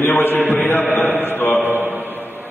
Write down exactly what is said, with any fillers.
Мне очень приятно, что